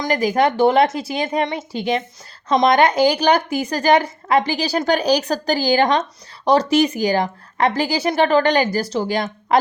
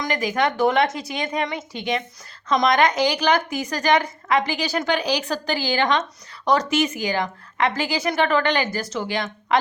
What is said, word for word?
हमने देखा दो लाख ही चाहिए थे हमें, ठीक है। हमारा एक लाख तीस हज़ार एप्लीकेशन पर एक सत्तर ये रहा और तीस ये रहा, एप्लीकेशन का टोटल एडजस्ट हो गया।